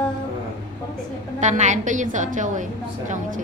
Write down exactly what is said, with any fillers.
tàn này bây giờ sợ trôi trong